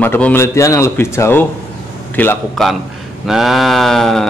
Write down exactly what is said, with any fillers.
Ada penelitian yang lebih jauh dilakukan. Nah,